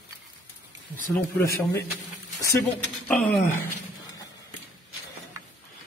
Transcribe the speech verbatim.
Sinon on peut la fermer. C'est bon. Ah.